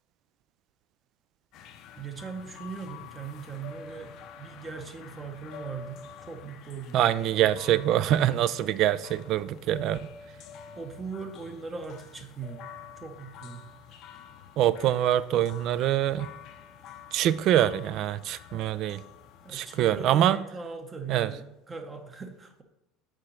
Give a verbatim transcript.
Geçen düşünüyordum kendi kendime ve bir gerçeğin farkına vardım. Çok mutlu oldum. Hangi gerçek o? Nasıl bir gerçek durduk yere? Open World oyunları artık çıkmıyor. Çok mutluyum. Open World oyunları çıkıyor ya. Çıkmıyor değil. Çıkıyor ama evet.